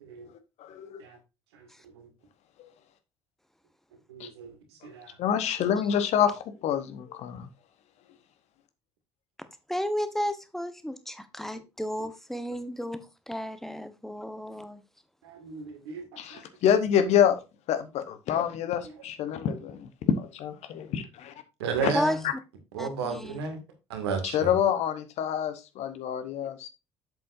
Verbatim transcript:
من شلم اینجا چقدر خوب بازی میکنم. بریم یه دست خوش. چقدر دوفه این دختره. وای بیا دیگه بیا با یه دست شلم بزنیم. بچه‌م خیلی میشه. با بازی نمی‌کنن. چرا با آنیتا هست، ولی باری هست.